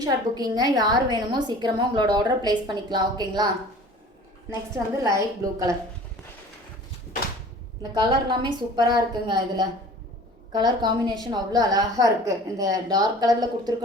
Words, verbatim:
Short புக்கிங்க யார் வேணுமோ சீக்கிரமாக உங்களோட ஆர்டர் ப்ளேஸ் பண்ணிக்கலாம். ஓகேங்களா. நெக்ஸ்ட் வந்து லைட் ப்ளூ கலர். இந்த கலர் எல்லாமே சூப்பராக இருக்குங்க. இதில் கலர் காம்பினேஷன் அவ்வளோ அழகாக இருக்குது. இந்த டார்க் கலரில் கொடுத்துருக்க